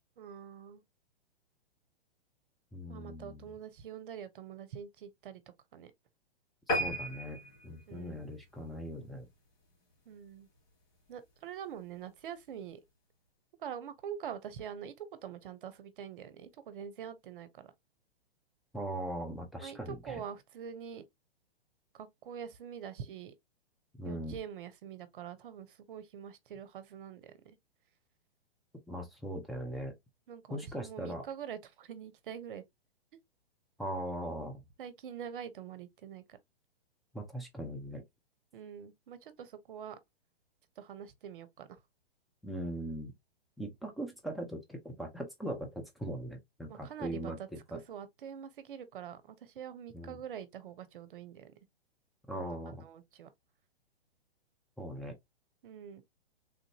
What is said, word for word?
うん。うまあ、またおん。友達呼んだり、お友達ん家行ったりとかがね。そうだね。そういうのやうん。るしかないよね。うん。な、それだもんね、夏休み。だから、まあ、今回私、あの、いとこともちゃんと遊びたいんだよね。いとこ全然会ってないから。ああ、まあまあ、確いとこかにね。は普通に学校休みだし、幼稚うん。園も休みだから、多分すごい暇してるはずなんだよね。まあそうだよね。なんかもし私もう3かしたら、日ぐらい泊まりに行きたいぐらい、ああ、最近長い泊まり行ってないから。まあ確かにね。うん。まあ、ちょっとそこは、ちょっと話してみようかな。うん。一泊二日だと結構バタつくはバタつくもんね。なんまあ、かあっという間かなりバタつく。っていうか。そう、あっという間すぎるから、私は3日うん。ぐらいいた方がちょうどいいんだよね。ああの、あのあ、うちは。そうね。うん。